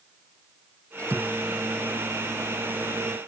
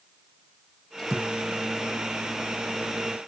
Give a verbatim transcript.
(no speech)